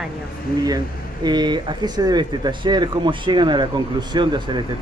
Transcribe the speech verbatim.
años. Muy bien. Eh, ¿A qué se debe este taller? ¿Cómo llegan a la conclusión de hacer este taller?